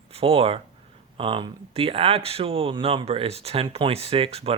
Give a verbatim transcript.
four. Um, the actual number is ten point six, but